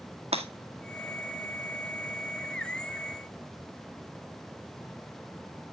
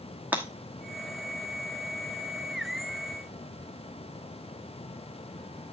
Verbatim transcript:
(no speech)